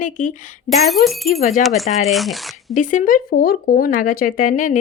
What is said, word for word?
की डाइवोर्स की वजह बता रहे हैं। दिसंबर चार को नागा चैतन्य ने